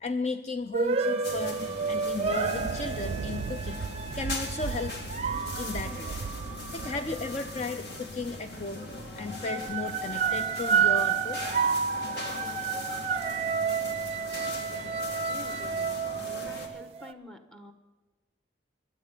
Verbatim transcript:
and making home food fun and involving children in cooking can also help in that way. Like, have you ever tried cooking at home and felt more connected to your food? Yeah, when I help my mo- uh,